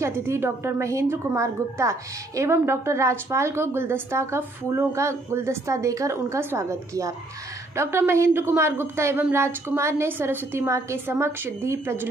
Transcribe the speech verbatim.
अतिथि डॉक्टर महेंद्र कुमार गुप्ता एवं डॉक्टर राजपाल को गुलदस्ता का फूलों का गुलदस्ता देकर उनका स्वागत किया। डॉक्टर महेंद्र कुमार गुप्ता एवं राजकुमार ने सरस्वती मां के समक्ष दीप प्रज्वलित